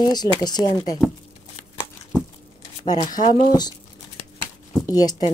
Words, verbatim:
es lo que siente. Barajamos y extendemos.